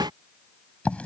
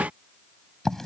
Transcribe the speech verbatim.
(no speech)